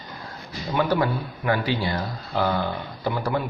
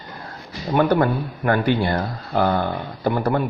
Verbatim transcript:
Teman-teman, nantinya teman-teman uh,